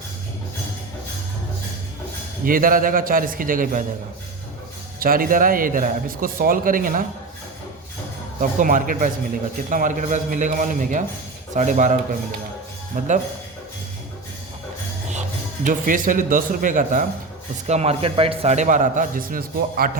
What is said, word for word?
ये इधर आ जाएगा, चार इसकी जगह पे आ जाएगा, चार इधर आए, ये इधर आए। अब इसको सॉल्व करेंगे ना तो आपको मार्केट प्राइस मिलेगा। कितना मार्केट प्राइस मिलेगा मालूम है क्या? साढ़े बारह रुपये मिलेगा। मतलब जो फेस वैल्यू दस रुपये का था उसका मार्केट प्राइस साढ़े बारह था, जिसमें उसको आठ